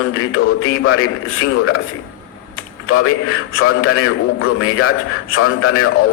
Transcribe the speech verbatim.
নিয়ন্ত্রিত হতেই পারেন সিংহ রাশি। তবে সন্তানের উগ্র মেজাজ, সন্তানের